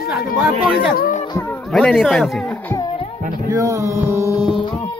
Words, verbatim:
होइन नि पानी चाहिँ यो